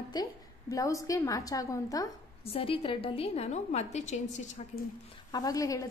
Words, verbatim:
ಮತ್ತೆ ಬ್ಲೌಸ್ಗೆ ಮ್ಯಾಚ್ ಆಗುವಂಥ ಝರಿ ಥ್ರೆಡ್ ಅಲ್ಲಿ ನಾನು ಮತ್ತೆ ಚೈನ್ ಸ್ಟಿಚ್ ಹಾಕಿದ್ದೀನಿ. ಆವಾಗಲೇ ಹೇಳಿದ